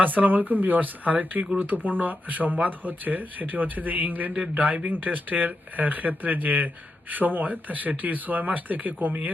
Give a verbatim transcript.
আসসালামু আলাইকুম ভিউয়ার্স, আরেকটি গুরুত্বপূর্ণ সংবাদ হচ্ছে সেটি হচ্ছে যে ইংল্যান্ডের ড্রাইভিং টেস্টের ক্ষেত্রে যে সময় তা সেটি ছয় মাস থেকে কমিয়ে